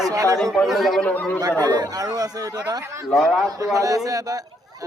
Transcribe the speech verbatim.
আৰু আছে এইটো এটা ল'ৰা ছোৱালী